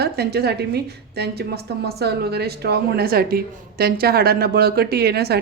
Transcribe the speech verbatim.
त्यांच्यासाठी मी त्यांचे मस्त मसल वगैरे स्ट्रॉंग होण्यासाठी, त्यांच्या हाडांना बळकटी येण्यासाठी